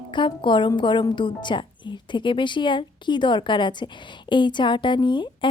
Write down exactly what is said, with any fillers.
Cup গরম গরম দুধ চা, এর থেকে বেশি আর কি দরকার আছে। এই চাটা নিয়ে